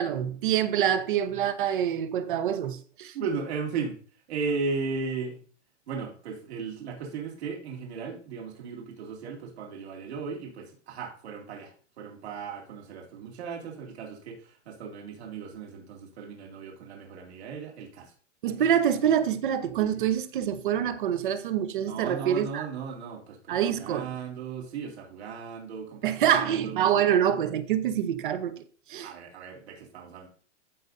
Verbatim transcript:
No, tiembla, tiembla el cuentahuesos. Bueno, en fin. eh, bueno, pues el- la cuestión es que en general, digamos que mi grupito social, pues para donde yo vaya yo voy y pues, ajá, fueron para allá. Fueron para conocer a estas muchachas. El caso es que hasta uno de mis amigos en ese entonces terminó de novio con la mejor amiga de ella. El caso. Espérate, espérate, espérate. Cuando tú dices que se fueron a conocer a esas muchachas, ¿te No, no, refieres no, no, no, pues a, a primero Discord? hablando, sí, o sea, jugando, Ah, compartiendo. bueno, no, pues hay que especificar porque A ver, a ver, ¿de qué estamos hablando?